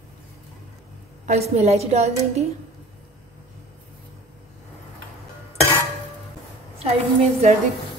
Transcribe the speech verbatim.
और इसमें इलायची डाल देंगे। साइड में जर्द